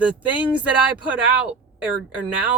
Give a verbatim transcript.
the things that I put out are, are now